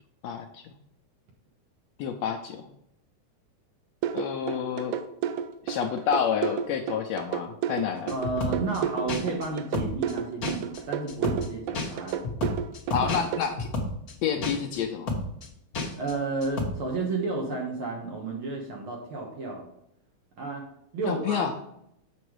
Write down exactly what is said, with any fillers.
八九六八九，呃，想不到哎、欸，我可以投降吗？太难了。呃，那好，我可以帮你解题那些题，但是不会直接讲答案。好，那那第二题是解什么？呃，首先是六三三，我们就会想到跳票啊，跳票。